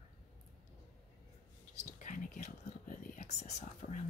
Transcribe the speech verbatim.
just to kind of get a little bit of the excess off around